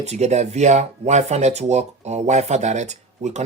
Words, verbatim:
together via Wi-Fi network or Wi-Fi direct. We connect